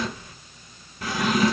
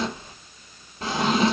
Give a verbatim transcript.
(no speech)